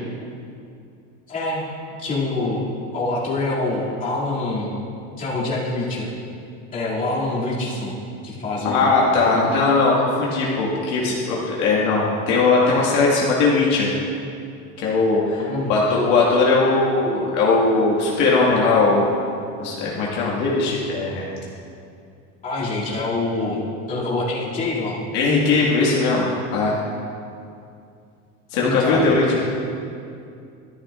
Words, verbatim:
É, que o, o ator é o Alan. Que é o Jack Reacher. É o Alan Richardson que faz o. Ah, tá. Não, não, não, confundi, pô. Porque você. É, não. Tem, uma- tem uma série que se chama The Witcher, que é o. O Hum, ator, o ator é o. É o Super-Homem lá, o. Não sei, como é que é o nome dele? Chi- É. ai, gente, é o. O Henry Cavill. Henry Cavill, esse mesmo. Ah. Você nunca viu The Então, Witcher?